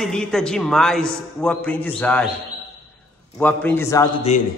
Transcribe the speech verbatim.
facilita demais o aprendizagem, o aprendizado dele.